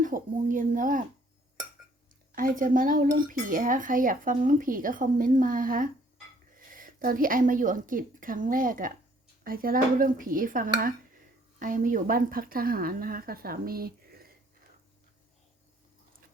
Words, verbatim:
หกโมงเย็นแล้วอ่ะไอจะมาเล่าเรื่องผีฮะใครอยากฟังเรื่องผีก็คอมเมนต์มาค่ะตอนที่ไอมาอยู่อังกฤษครั้งแรกอ่ะไอจะเล่าเรื่องผีให้ฟังนะไอมาอยู่บ้านพักทหารนะคะกับสามี